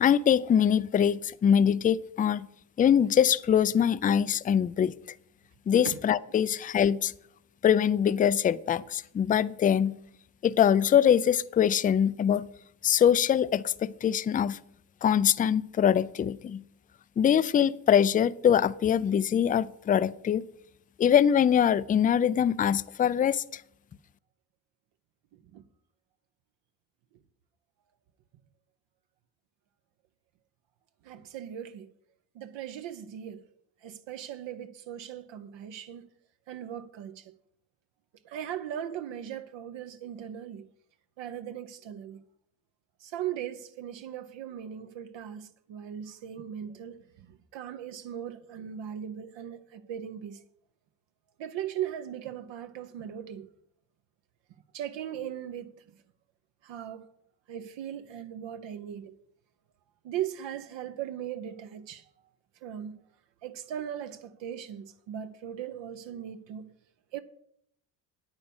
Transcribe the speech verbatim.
I take mini breaks, meditate, or even just close my eyes and breathe. This practice helps prevent bigger setbacks, but then it also raises question about social expectation of constant productivity. Do you feel pressure to appear busy or productive even when your inner rhythm asks for rest? Absolutely. The pressure is real, especially with social compassion and work culture. I have learned to measure progress internally rather than externally. Some days, finishing a few meaningful tasks while staying mental calm is more unvaluable and appearing busy. Reflection has become a part of my routine, checking in with how I feel and what I need. This has helped me detach from external expectations, but routine also need to